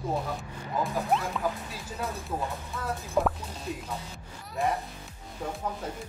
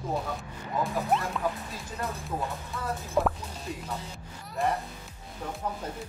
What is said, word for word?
ตัวครับพร้อมกับแอมป์ครับสี่ Channel ในตัวครับห้าสิบวัตต์คูณสี่ครับและเสริมความใสด้วย